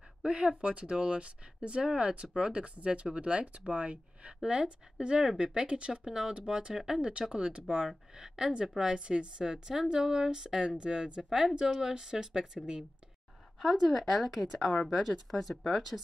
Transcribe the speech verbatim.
We have forty dollars. There are two products that we would like to buy. Let there be a package of peanut butter and a chocolate bar, and the price is uh, ten dollars and uh, the five dollars respectively. How do we allocate our budget for the purchase